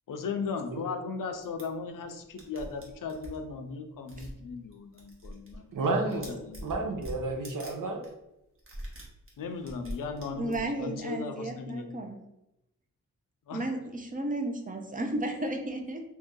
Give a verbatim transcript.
حسین جان تو از اون دست آدمایی هستی که بیادبی کردی و نانی رو کامل نمی‌آوردن. من من بیادبی کردم نمیدونم دیگه نانی ولی اذیت نکن. من ایشون رو نمیشناسم برای